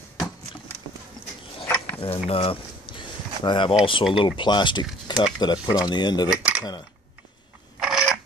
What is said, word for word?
And uh, I have also a little plastic cup that I put on the end of it to kind of